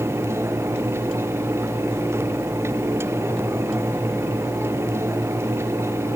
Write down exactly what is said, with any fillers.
(no speech)